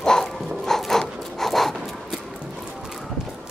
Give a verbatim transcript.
(no speech)